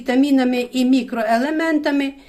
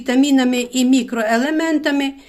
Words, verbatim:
вітамінами і мікроелементами,